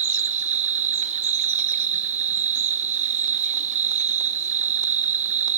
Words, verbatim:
(no speech)